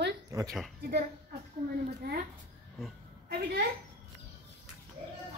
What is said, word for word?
अच्छा जिधर आपको मैंने बताया अब इधर